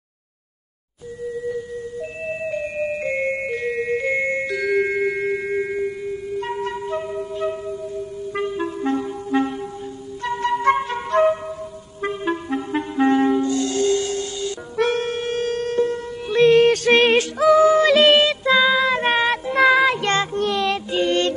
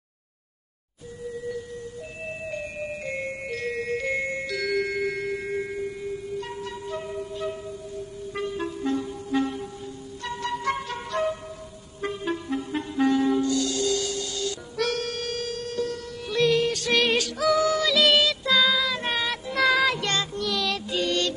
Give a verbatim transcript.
Слышишь,